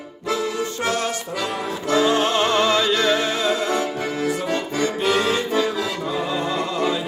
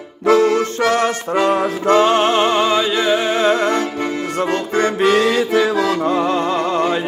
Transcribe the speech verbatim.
душа страждає, звук трембіти лунає.